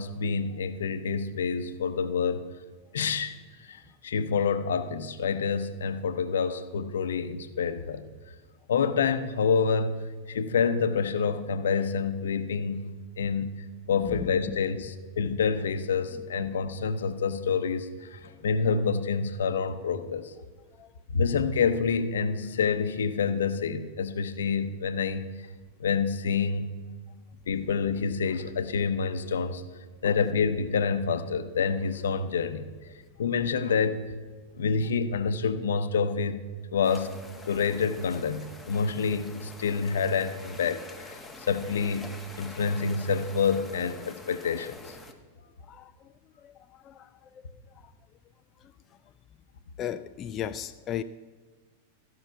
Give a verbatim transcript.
been a creative space for the work. She followed artists, writers, and photographs who truly inspired her. Over time, however, she felt the pressure of comparison creeping in. Perfect lifestyles, filtered faces, and constant success stories made her question her own progress. Listened carefully and said he felt the same, especially when I when seeing people his age achieving milestones that appeared bigger and faster than his own journey. He mentioned that while he understood most of it was curated content, emotionally it still had an impact, subtly influencing self-worth and expectations. Uh, yes, I